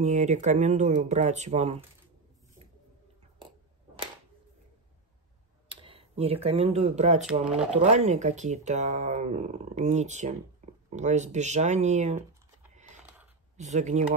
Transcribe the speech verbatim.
Не рекомендую брать вам, не рекомендую брать вам натуральные какие-то нити во избежание загнивания.